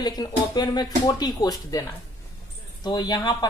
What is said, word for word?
लेकिन ओपन में छोटी कॉस्ट देना है। तो यहाँ पर